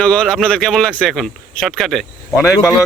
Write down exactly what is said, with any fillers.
নগর আপনাদের কেমন লাগছে এখন শর্টকাটে? অনেক ভালো।